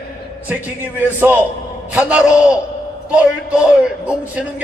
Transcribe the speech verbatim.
지키기 위해서 하나로 똘똘 뭉치는 게